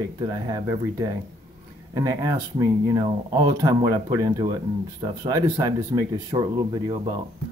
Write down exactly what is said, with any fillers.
that I have every day. And they asked me, you know, all the time what I put into it and stuff. So I decided just to make this short little video about